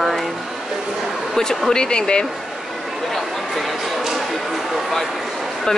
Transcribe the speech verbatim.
Which, who do you think, babe? But